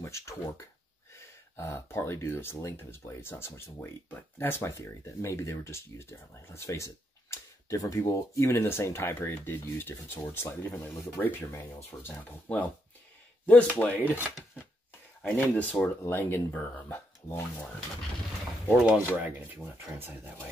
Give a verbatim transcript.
much torque, uh, partly due to its length of his blades, not so much the weight. But that's my theory, that maybe they were just used differently. Let's face it, different people, even in the same time period, did use different swords slightly differently. Look at rapier manuals, for example. Well, this blade, I named this sword Langenwurm, long worm, or long dragon if you want to translate it that way.